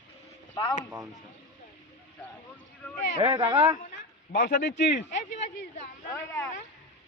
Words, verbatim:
bounce bounce এ দাদা বাউন্সা দিচ্ছিস এ শিবাশিস দাও আমরা